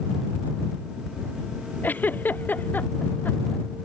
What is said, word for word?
(no speech)